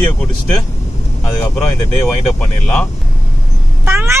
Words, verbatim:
குடிச்சிட்டு அதுக்கப்புறம் இந்த டே வைண்ட் அப் பண்ணிடலாம்.